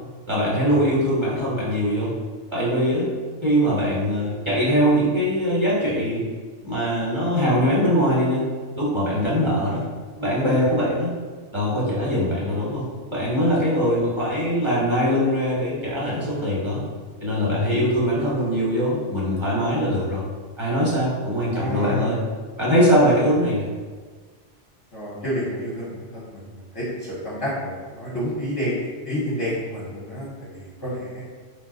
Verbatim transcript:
là bạn sẽ luôn yêu thương bản thân bạn nhiều gì hông? Tại vì á, khi mà bạn, ờ, chạy theo những cái, ơ, giá trị mà nó hào nhoáng bên ngoài này nè, lúc mà bạn đánh nợ đó, bạn bè của bạn á, đâu có trả giùm bạn đâu, đúng hông? Bạn mới là cái người mà phải làm nai lưng ra để trả lại cái số tiền đó, cho nên là bạn hãy yêu thương bản thân mình nhiều vô, mình thoải mái là được rồi, ai nói sao không quan trọng đâu bạn ơi. Bạn thấy sao về cái hướng này? Ờ, cái việc yêu thương bản thân mình mình thấy thực sự tâm đắc, nói đúng ý đen ý như đen của mình luôn á, tại vì có lẽ